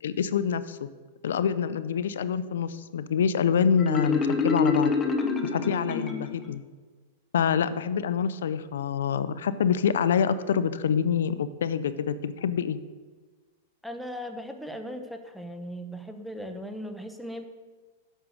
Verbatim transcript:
الأسود نفسه، الأبيض ن ما تجيبيليش ألوان في النُص، ما تجيبيليش ألوان متشكِّلة على بعض، مش هتليق عليَّ هتبهتني. فلأ، باحب الألوان الصريحة، حتى بتليق عليَّ أكتر وبتخلّيني مبتهجة كده، أنتِ بتحبي إيه؟ أنا باحب الألوان الفاتحة، يعني باحب الألوان وباحس إن هي